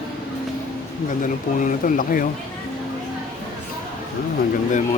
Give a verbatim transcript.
Ang ganda ng puno na ito. Ang laki oh. Ah, ang ganda yung mga